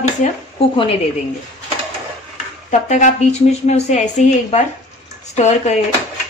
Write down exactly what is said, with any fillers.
इसे अब कुक होने दे देंगे। तब तक आप बीच बीच में उसे ऐसे ही एक बार स्टर करें